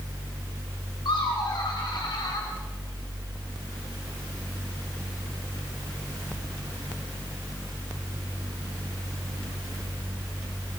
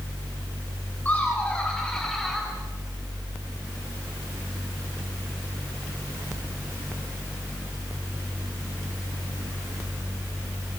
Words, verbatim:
(no speech)